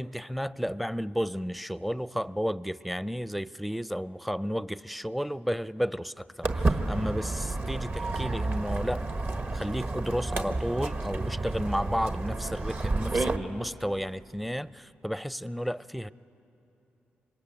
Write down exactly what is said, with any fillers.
امتحانات لا بعمل بوز من الشغل وبوقف يعني زي فريز او بخ- بنوقف الشغل وبدرس اكثر. اما بس تيجي تحكي لي انه لا خليك ادرس على طول او اشتغل مع بعض بنفس الرتم بنفس المستوى يعني اثنين، فبحس انه لا فيها